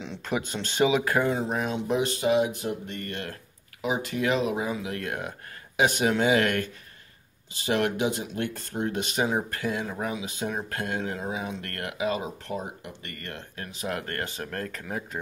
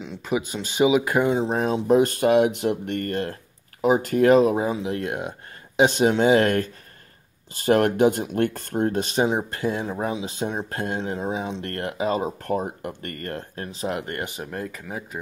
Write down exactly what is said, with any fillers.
and put some silicone around both sides of the uh, R T L around the uh, S M A so it doesn't leak through the center pin, around the center pin, and around the uh, outer part of the uh, inside of the S M A connector.